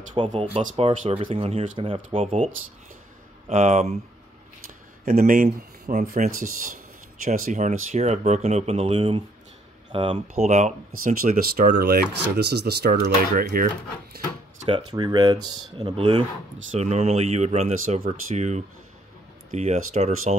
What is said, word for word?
twelve volt bus bar, so everything on here is going to have twelve volts. Um, in the main Ron Francis chassis harness here, I've broken open the loom, um, pulled out essentially the starter leg. So this is the starter leg right here. It's got three reds and a blue. So normally you would run this over to the uh, starter solenoid.